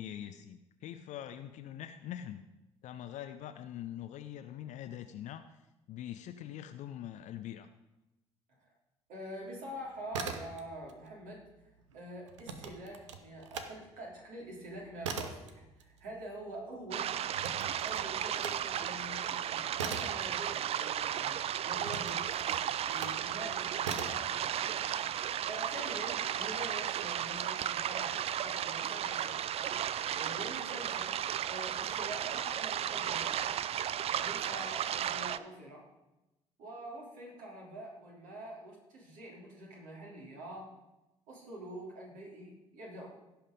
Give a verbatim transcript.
يا ياسين، كيف يمكن نح- نحن كمغاربة أن نغير من عاداتنا بشكل يخدم البيئة؟ أه، بصراحة يا محمد، أه، استهلاك من- تق- تقليل الاستهلاك من البلاستيك. هذا هو أول أول شيء يجب على الناس أن يكون لديهم يعني بديل في إنهاء الاستهلاك من البلاستيك. أه، ثانيا، هناك أه، مصطلحات مصطلحات recycling. أه، السيارات الذكية ليس حسب وفر، ووفر الكهرباء والماء، وتشجيع المنتجات المحلية، والسلوك البيئي يبدأ